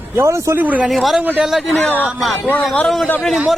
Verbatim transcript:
எவ்வளவு சொல்லி கொடுங்க. நீங்க வரவங்கள்ட்ட எல்லாத்தையும் வரவங்கள்ட்ட அப்படியே நீங்க